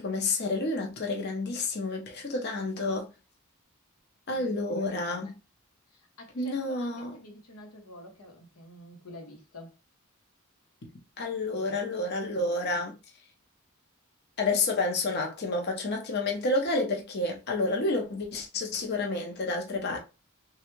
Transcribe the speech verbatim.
come essere. Lui è un attore grandissimo, mi è piaciuto tanto. Allora, Accetto anche se no, mi dici un altro ruolo che- che- in cui l'hai visto. allora, allora, allora. Adesso penso un attimo, faccio un attimo mente locale perché, allora, lui l'ho visto sicuramente da altre parti.